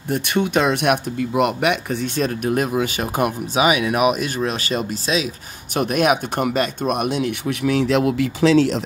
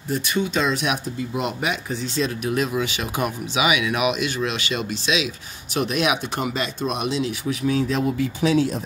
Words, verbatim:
the two-thirds have to be brought back, because he said a deliverer shall come from Zion and all Israel shall be saved. So they have to come back through our lineage, which means there will be plenty of